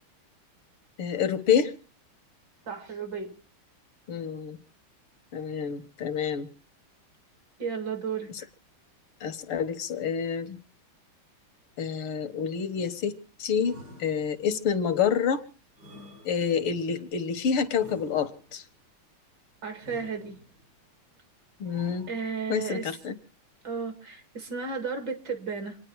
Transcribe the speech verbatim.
آآ الروبيه؟ صح الرُّوبية. إمم، تمام، تمام. يالّا أس دورِك. أسألِك سؤال آآ قولي لي يا ستي آآ اسم المجرة آآ اللي اللي فيها كوكب الأرض؟ عارفاها دي. إمم، كويس آآ إنِّك اس عارفاها. آه، اسمها درب التبانة.